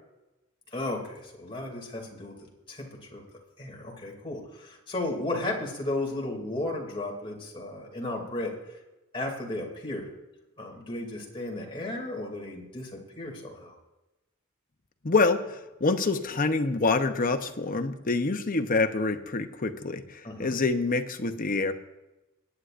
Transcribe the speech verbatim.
Okay, so a lot of this has to do with the temperature of the air. Okay, cool. So, what happens to those little water droplets uh, in our breath after they appear? Um, do they just stay in the air or do they disappear somehow? Well, once those tiny water drops form, they usually evaporate pretty quickly as hmm they mix with the air